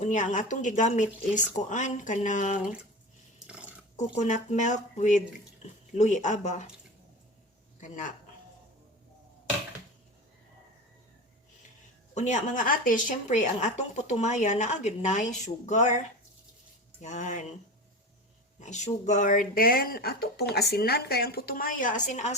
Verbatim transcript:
Unya ang atong gigamit is kuan kanang coconut milk with luya ba kana. Unya mga ate, syempre ang atong putumaya na agad na sugar. Yan. Na sugar. Then ato pong asinan kay ang putumaya asin-asin